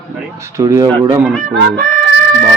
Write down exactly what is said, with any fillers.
studio కూడా మనకు